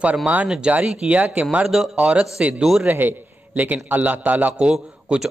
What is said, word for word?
फरमान जारी किया कि मर्द औरत से दूर रहे, लेकिन अल्लाह ताला को कुछ